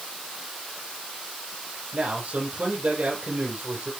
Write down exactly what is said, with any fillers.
Now, some twenty dugout canoes were